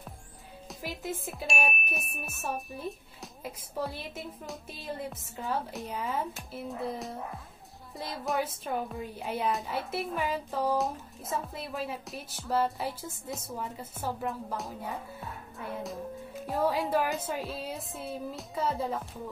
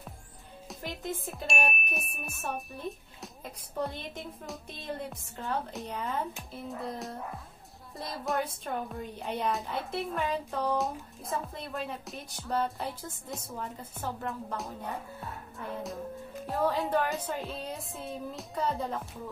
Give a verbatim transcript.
Pretty Secret Kiss Me Softly Exfoliating Fruity Lip Scrub. Ayan. In the flavor strawberry. Ayan. I think meron tong isang flavor na peach, but I choose this one kasi sobrang bango niya. Ayan o. Yung endorser is si Mika De La Cruz.